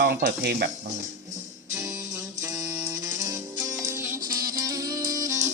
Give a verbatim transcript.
ลองเปิดเพลงแบบ